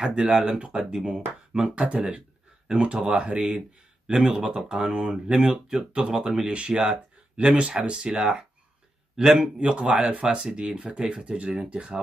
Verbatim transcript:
حد الآن لم تقدموا. من قتل المتظاهرين، لم يضبط القانون، لم تضبط الميليشيات، لم يسحب السلاح، لم يقضى على الفاسدين، فكيف تجري الانتخابات؟